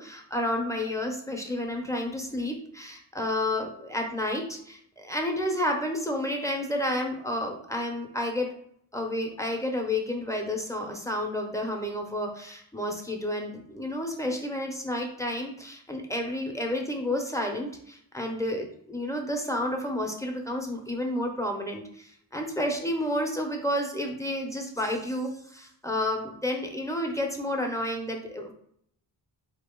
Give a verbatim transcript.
around my ears, especially when I'm trying to sleep uh, at night. And it has happened so many times that I am uh, I'm I get awake I get awakened by the so- sound of the humming of a mosquito. And you know, especially when it's night time and every everything goes silent, and uh, you know, the sound of a mosquito becomes even more prominent, and especially more so because if they just bite you, um, then you know it gets more annoying that